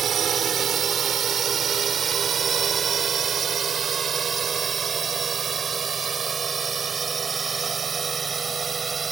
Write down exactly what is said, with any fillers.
(no speech)